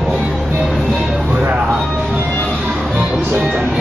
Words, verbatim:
Ora, non so